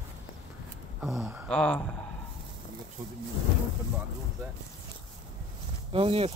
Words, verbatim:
아, 이거 조짐이 별로 안 좋은데. 형님.